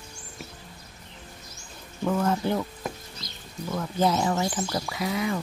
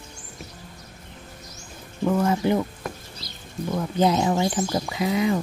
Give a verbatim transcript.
บวบลูกบวบยายเอาไว้ทำกับข้าว